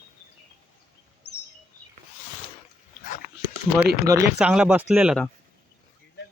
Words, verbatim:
घरी घरी एक चांगला बसलेला ना